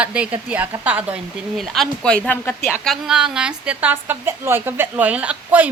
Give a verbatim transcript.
de katia kata do en tin hil an koi dham katia ka nga nga status ka vet loi ka vet loi la koi